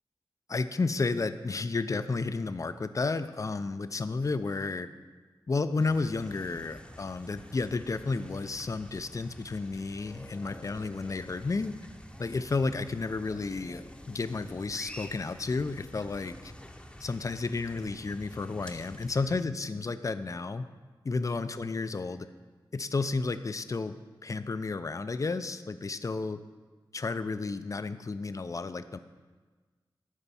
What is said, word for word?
I can say that you're definitely hitting the mark with that, um, with some of it where well, when I was younger, um, that yeah, there definitely was some distance between me and my family when they heard me. Like, it felt like I could never really get my voice spoken out to. It felt like sometimes they didn't really hear me for who I am, and sometimes it seems like that now, even though I'm twenty years old, it still seems like they still pamper me around, I guess. Like, they still try to really not include me in a lot of, like, the